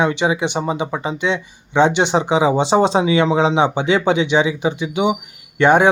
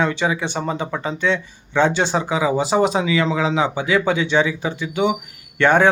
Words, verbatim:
ವಿಚಾರಕ್ಕೆ ಸಂಬಂಧಪಟ್ಟಂತೆ ರಾಜ್ಯ ಸರ್ಕಾರ ಹೊಸ ಹೊಸ ನಿಯಮಗಳನ್ನು ಪದೇ ಪದೇ ಜಾರಿಗೆ ತರ್ತಿದ್ದು ಯಾರ್ಯಾರು